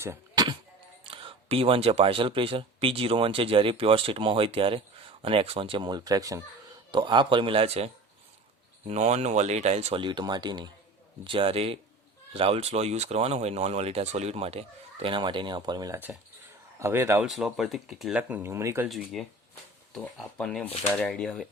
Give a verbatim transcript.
છે. પી વન છે partial pressure, પી zero one છે જ્યારે પ્યોર સ્ટેટમાં હોય ત્યારે, અને એક્સ વન છે મોલ ફ્રેક્શન. તો આ ફોર્મ્યુલા છે નોન વોલેટાઇલ સોલ્યુટ માટેની. જ્યારે રાઉલ્સ લો યુઝ કરવાનો હોય નોન વોલેટાઇલ સોલ્યુટ માટે તો એના માટેની આ ફોર્મ્યુલા છે. હવે રાઉલ્સ લો પરથી કેટલાક ન્યુમેરિકલ જોઈએ તો આપણને વધારે આઈડિયા આવે